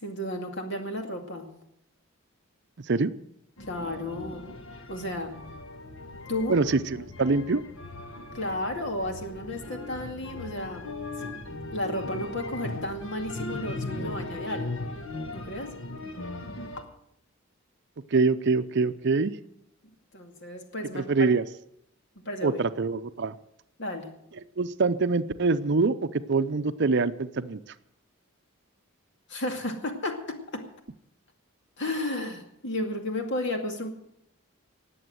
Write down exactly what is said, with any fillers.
Sin duda, no cambiarme la ropa. ¿En serio? Claro. O sea, Bueno, tú, sí, sí, uno está limpio. claro, así uno no esté tan limpio. O sea, si- la ropa no puede coger tan malísimo olor si uno se baña diario. ¿No crees? Ok, ok, ok, ok. Entonces, ¿Qué pues me, pare- preferirías? me parece Otra, te bueno. doy otra. Dale. ¿Ir constantemente desnudo o que todo el mundo te lea el pensamiento? Yo creo que me podría acostumbrar.